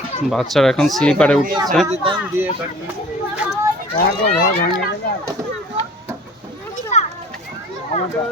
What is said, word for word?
বাচ্চারা এখন স্লিপারে উঠছে।